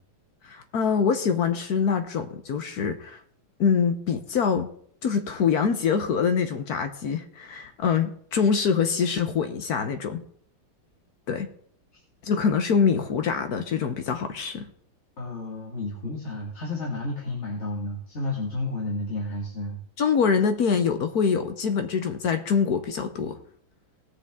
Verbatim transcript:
嗯，我喜欢吃那种就是，嗯，比较就是土洋结合的那种炸鸡，嗯，中式和西式混一下那种，对，就可能是用米糊炸的这种比较好吃。呃，米糊炸的，它是在哪里可以买到呢？是那种中国人的店还是？中国人的店有的会有，基本这种在中国比较多。